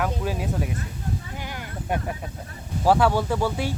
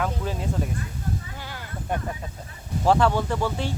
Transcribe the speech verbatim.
আম কুড়ে নিয়ে চলে গেছে। কথা বলতে বলতেই